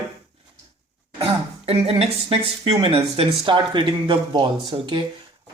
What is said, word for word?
in, in next next few minutes, then start creating the balls. Okay,